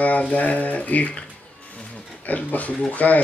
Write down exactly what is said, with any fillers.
هذا المخلوقات